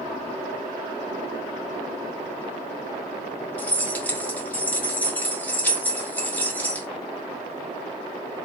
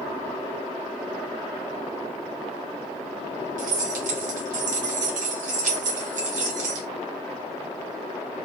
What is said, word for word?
(no speech)